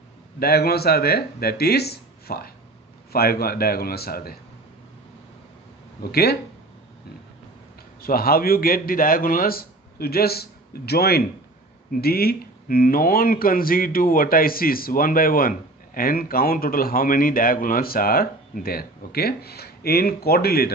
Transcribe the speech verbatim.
diagonals are there, that is five. Five diagonals are there. Okay. So how you get the diagonals? You just join the non-consecutive vertices one by one and count total how many diagonals are there. Okay. In quadrilateral,